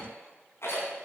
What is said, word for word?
(no speech)